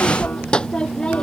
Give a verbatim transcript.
Don't play it.